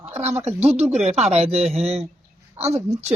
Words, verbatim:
আর আমাকে দূর দূর করে পাঠায় দে হ্যাঁ আজ নিচ্ছে